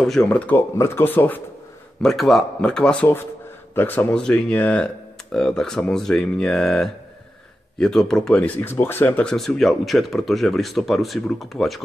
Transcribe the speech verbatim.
že jo, mrtko, mrtkosoft, mrkva, mrkvasoft, tak samozřejmě, tak samozřejmě je to propojený s Xboxem, tak jsem si udělal účet, protože v listopadu si budu kupovat